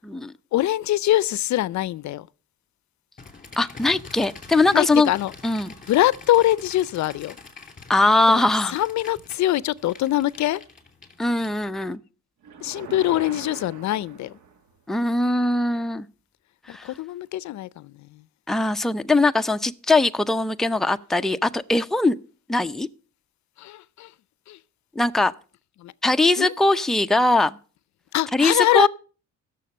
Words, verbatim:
うん、オレンジジュースすらないんだよ。あ、ないっけ？でもなんかその、ないっていうかあの、うん、ブラッドオレンジジュースはあるよ。ああ、酸味の強いちょっと大人向けうんうんうん。シンプルオレンジジュースはないんだよ。うーん。子供向けじゃないかもね。ああ、そうね。でもなんかそのちっちゃい子供向けのがあったり、あと絵本ないなんか、ごめん。タリーズコーヒーが、あ、タリーズコー